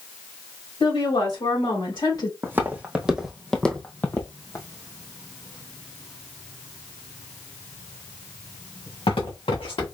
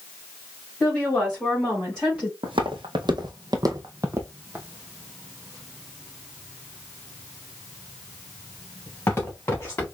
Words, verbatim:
Sylvia was, for a moment, tempted